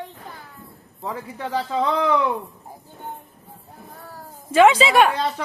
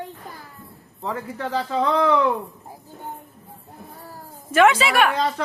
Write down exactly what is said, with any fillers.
परीक्षा दो हो जोर से गो।